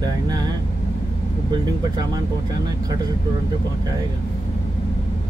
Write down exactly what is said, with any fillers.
आईना है, तो बिल्डिंग पर सामान पहुंचाना है, खट से तुरंत पहुंचाएगा।